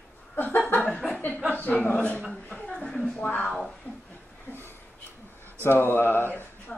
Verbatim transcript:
Wow. So uh,